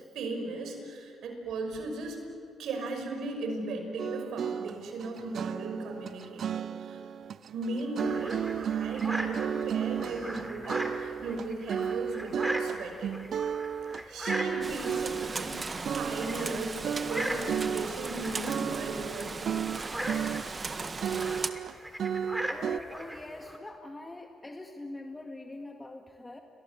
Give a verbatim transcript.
famous, and also just casually inventing the foundation of modern communication. Meanwhile, I can compare global global heifers without sweating. She basically pioneered the communication in the world was Oh, yes, you know, I, I just remember reading about her.